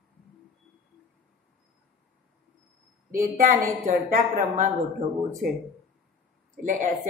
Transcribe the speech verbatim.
ડેટાને ચડતા ક્રમમાં ગોઠવવો છે એટલે એસ